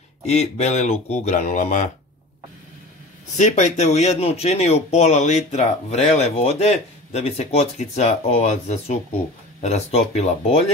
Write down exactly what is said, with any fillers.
i beliluk u granulama. Sipajte u jednu činiju pola litra vrele vode da bi se kockica ova za supu rastopila bolje.